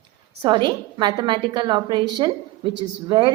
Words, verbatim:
Sorry, mathematical operation which is very